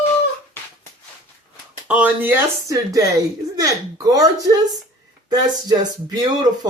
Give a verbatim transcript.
on yesterday. Isn't that gorgeous? That's just beautiful.